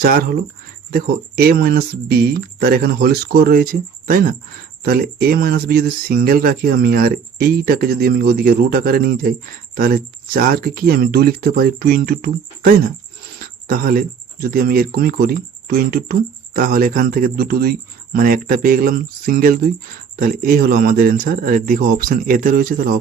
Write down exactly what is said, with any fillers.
চার হলো। দেখো এ মাইনাস বি তার এখানে হোল স্কোয়ার রয়েছে, তাই না? তাহলে এ মাইনাস বি যদি সিঙ্গেল রাখি আমি, আর এইটাকে যদি আমি ওদিকে রুট আকারে নিয়ে যাই, তাহলে চারকে কি আমি দুই লিখতে পারি, টু ইন্টু টু, তাই না? তাহলে যদি আমি এরকমই করি টু ইন্টু টু, তাহলে এখান থেকে দুটো দুই মানে একটা পেয়ে গেলাম সিঙ্গেল দুই। তাহলে এই হলো আমাদের অ্যান্সার। আর দেখো অপশান এতে রয়েছে, তাহলে